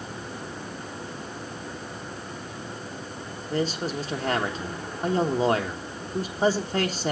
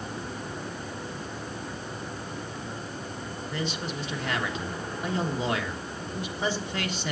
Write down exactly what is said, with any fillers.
This was Mister Hammerton, a young lawyer, whose pleasant face said